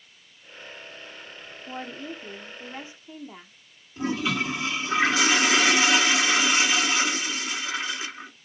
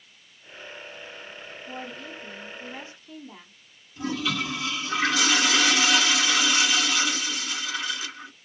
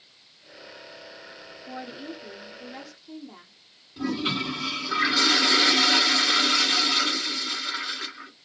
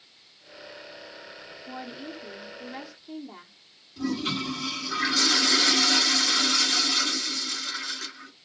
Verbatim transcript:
For the evening, the rest came back.